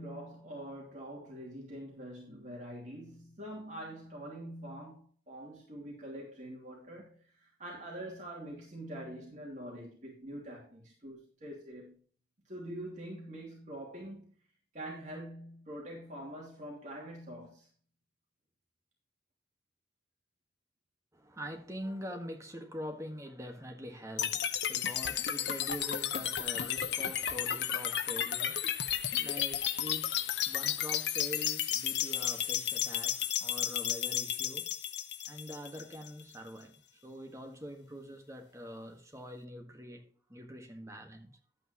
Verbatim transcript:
crops or drought-resistant vas- varieties. Some are installing farm pumps to be collect rainwater, and others are mixing traditional knowledge with new techniques to stay safe. So, do you think mixed cropping can help protect farmers from climate shocks? I think uh, mixed cropping it definitely helps because it reduces the uh, risk of total crop failure. Like if one crop fails due to a pest attack or a weather issue, and the other can survive. So it also improves that uh, soil nutrient nutrition balance.